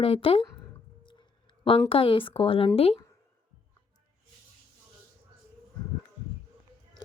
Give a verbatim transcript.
ఇప్పుడైతే వంకాయ వేసుకోవాలండి.